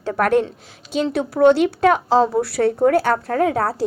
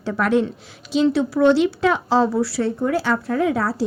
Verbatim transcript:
করতে পারেন, কিন্তু প্রদীপটা অবশ্যই করে আপনারা রাতে